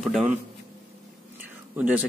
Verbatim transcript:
Put down. और जैसे